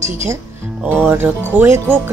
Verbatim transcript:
ठीक है। और खोए को